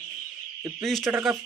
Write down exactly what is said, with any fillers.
P starter का